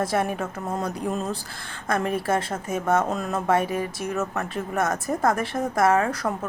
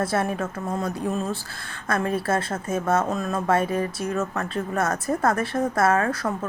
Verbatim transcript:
জানি ডক্টর মোহাম্মদ ইউনুস আমেরিকার সাথে বা অন্যান্য বাইরের যে ইউরোপ কান্ট্রিগুলো আছে তাদের সাথে তার সম্পর্ক